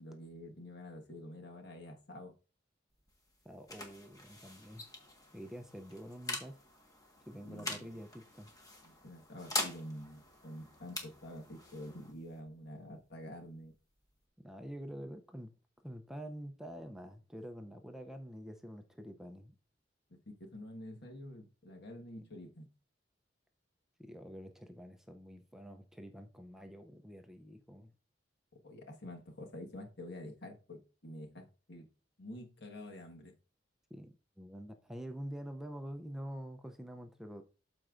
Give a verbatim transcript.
Lo que he tenido ganas de hacer de comer ahora es asado. Asado, oh, también. Me iría a hacer yo, ¿no? En mi casa. Si tengo la parrilla justa. Un asado así con, con pan tostado, aceite de oliva, una harta carne. No, yo creo que con, con el pan está de más. Yo creo que con la pura carne y hacer unos choripanes. Decir que eso no es necesario, la carne y choripán. Sí, yo creo que los choripanes son muy buenos. Choripán con mayo, uy, rico. Oh, ya se me antojó, ¿sabes qué más te voy a dejar? Porque me dejaste muy cagado de hambre. Sí, bueno, ahí algún día nos vemos y nos cocinamos entre los